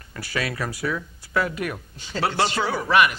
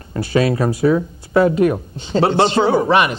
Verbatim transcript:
and Shane comes here, it's a bad deal. But, but for who? Ron,